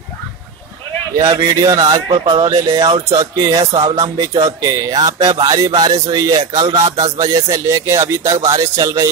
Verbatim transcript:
यह video Nagpur Parauli layout चौक की है, स्वावलंबी चौक के। यहाँ पे भारी बारिश हुई है। कल रात दस बजे से लेके अभी तक बारिश चल रही है।